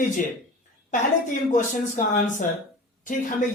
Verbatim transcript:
लीजिए पहले तीन क्वेश्चंस का आंसर ठीक हमें